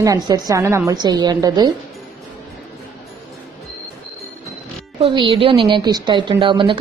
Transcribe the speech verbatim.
ഇതിനനുസരിച്ചാണ് നമ്മൾ ചെയ്യേണ്ടത്. അപ്പോൾ വീഡിയോ നിങ്ങൾക്ക് ഇഷ്ടമായിട്ടുണ്ടാവുമെന്ന്